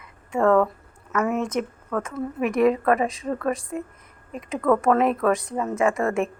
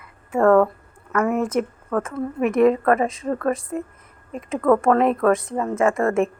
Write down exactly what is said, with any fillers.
তো আমি যে প্রথম ভিডিও করা শুরু করছি একটু গোপনেই করছিলাম, যাতে ও দেখতে